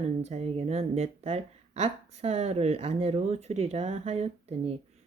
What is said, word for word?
하는 자에게는 내 딸 악사를 아내로 주리라 하였더니